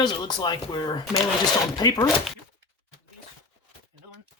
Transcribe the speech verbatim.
It looks like we're mainly just on paper.